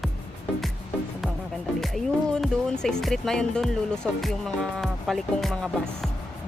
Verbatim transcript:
Sobrang maganda. Ayun, doon sa street na yun, doon lulusot yung mga palikong mga bus.